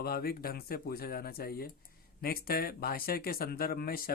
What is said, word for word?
स्वाभाविक ढंग से पूछा जाना चाहिए। नेक्स्ट है भाषा के संदर्भ में